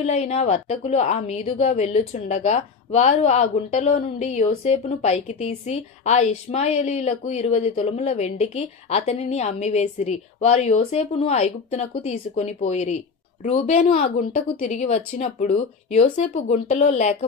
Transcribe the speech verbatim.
లైన వర్తకులు ఆ మీదుగా వెళ్ళుచుండగా వారు ఆ గుంటలో నుండి యోసేపును పైకి తీసి ఆ ఇష్మాయేలీయులకు ఇరవై తులముల వెండికి అతనిని అమ్మివేసిరి. వారు యోసేపును ఐగుప్తునకు తీసుకొని పోయిరి. రూబేను ఆ గుంటకు తిరిగి వచ్చినప్పుడు యోసేపు గుంటలో లేక